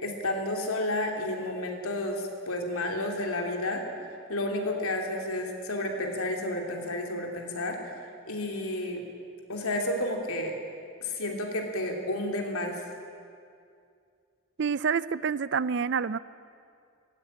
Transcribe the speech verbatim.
estando sola y en momentos pues malos de la vida, lo único que haces es sobrepensar y sobrepensar y sobrepensar y, o sea, eso como que siento que te hunde más. Sí, ¿sabes qué pensé también? A lo mejor